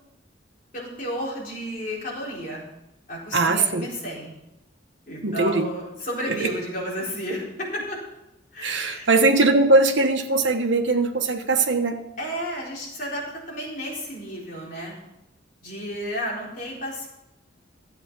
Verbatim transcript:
pelo teor de caloria. Ah, Acostumei a comer sim. sem. Entendi. Então, sobrevivo, digamos assim. Faz sentido, tem coisas que a gente consegue ver que a gente consegue ficar sem, né. É, a gente se adapta também nesse nível, né, de: "Ah, não tem paci"